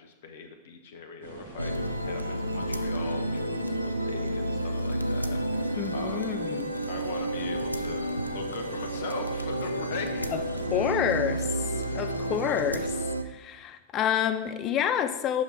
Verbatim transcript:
Bay, the beach area, or if I head up into Montreal, we go to the lake and stuff like that. Mm-hmm. Um, I want to be able to look good for myself, right? Of course, of course. Um, yeah, so